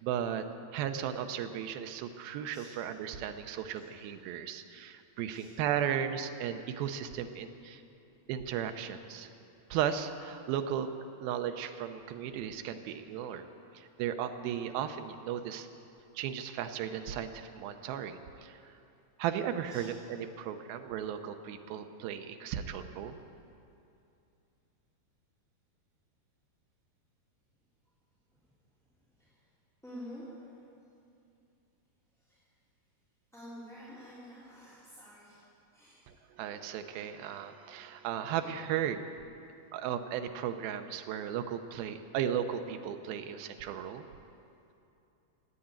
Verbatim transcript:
But hands-on observation is still crucial for understanding social behaviors, briefing patterns, and ecosystem in- interactions. Plus, local knowledge from communities can be ignored. They're, o- they often notice changes faster than scientific monitoring. Have you ever heard of any program where local people play a central role? Uh, it's okay. Um, uh, have you heard of any programs where local play, a local people play a central role?